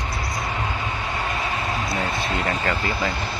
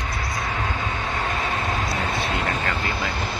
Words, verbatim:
Đây, xi đang cao tiếp đây.